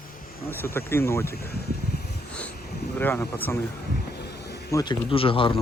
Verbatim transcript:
Ось отакий нотик. Реально, пацани, нотик в дуже гарному